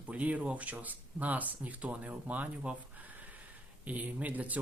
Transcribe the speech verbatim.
маніпулював, що нас ніхто не обманював. І ми для цього